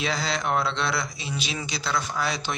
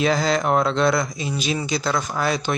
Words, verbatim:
किया है और अगर इंजन की तरफ आए तो